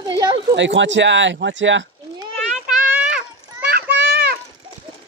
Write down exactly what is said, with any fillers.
哎，看车，看车。